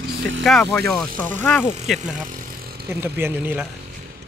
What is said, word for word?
สิบเก้าพยสองห้าหกเจ็ดนะครับเต็มทะเบียนอยู่นี่ละ